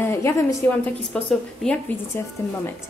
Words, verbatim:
Ja wymyśliłam taki sposób, jak widzicie w tym momencie.